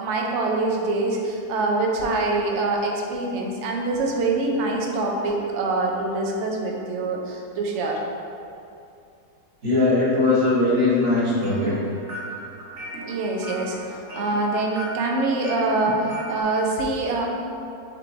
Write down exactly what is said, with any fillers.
my college days, uh, which I uh, experienced, and this is very nice topic uh, to discuss with you to share. Yeah, it was a very nice topic. Yes, yes. Uh, then can we uh, uh, see? Uh,